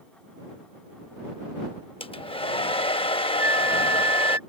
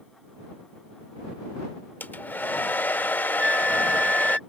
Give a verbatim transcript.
(no speech)